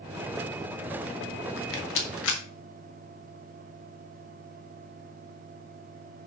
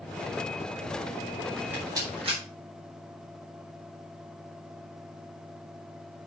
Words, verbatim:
(no speech)